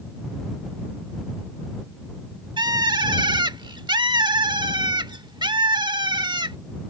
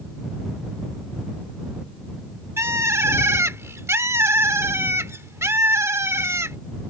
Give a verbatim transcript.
(no speech)